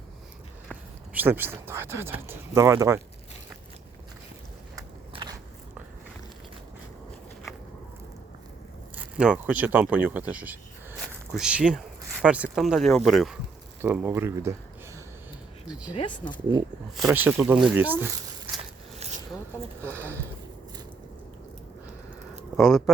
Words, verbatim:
Пішли, пішли. Давай, давай, давай. Давай, давай. О, хоче там понюхати щось. Кущі. Персик, там далі обрив. Там обрив іде. Інтересно? О, краще туди не лізти. Хто там, хто там? Але